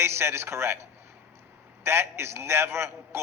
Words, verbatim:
said is correct. That is never going